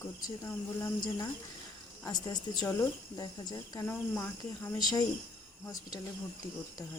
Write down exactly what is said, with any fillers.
করছে। তো আমি বললাম যে না, আস্তে আস্তে চলো দেখা যাক, কেন মাকে হামেশাই হসপিটালে ভর্তি করতে হয়।